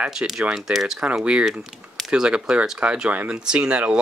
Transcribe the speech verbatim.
ratchet joint there. It's kind of weird. It feels like a Play Arts Kai joint. I've been seeing that a lot.